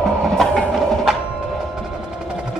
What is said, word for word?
(no speech)